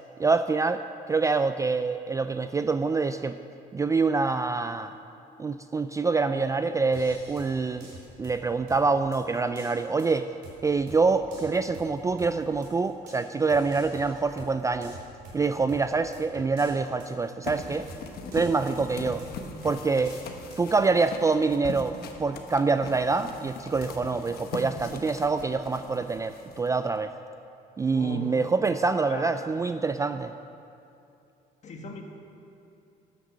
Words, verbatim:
Yo al final creo que hay algo que en lo que coincide todo el mundo es que yo vi una, un, un chico que era millonario que le, un, le preguntaba a uno que no era millonario, oye, eh, yo querría ser como tú, quiero ser como tú. O sea, el chico que era millonario tenía a lo mejor cincuenta años y le dijo, mira, ¿sabes qué? El millonario le dijo al chico este, ¿sabes qué? Tú eres más rico que yo, porque ¿tú cambiarías todo mi dinero por cambiarnos la edad? Y el chico dijo, no, pues dijo, pues ya está, tú tienes algo que yo jamás podré tener, tu edad otra vez. Y me dejó pensando, la verdad, es muy interesante. Sí, son